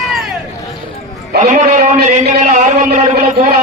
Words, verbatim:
పదమూడవ రౌండ్ రెండు వేల ఆరు వందల అడుగుల దూరం